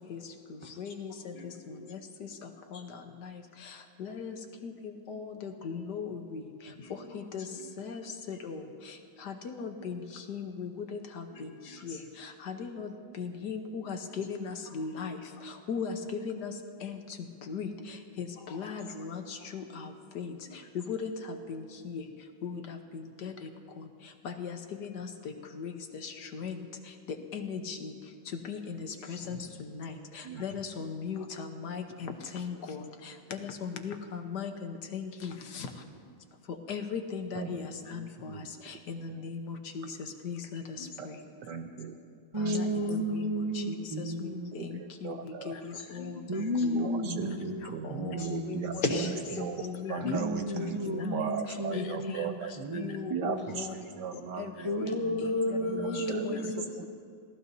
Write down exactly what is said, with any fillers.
His grace and His mercies upon our lives. Let us give Him all the glory, for He deserves it all. Had it not been Him, we wouldn't have been here. Had it not been Him who has given us life, who has given us air to breathe, His blood runs through our veins, we wouldn't have been here. We would have been dead and gone. But He has given us the grace, the strength, the energy to be in His presence tonight. Let us unmute our mic and thank God. Let us unmute our mic and thank Him for everything that He has done for us. In the name of Jesus, please let us pray. Father, in the name of Jesus, we thank You. We give You all the glory. Oh, we worship Your holy name tonight. We thank You, O Lord, for every area of joy.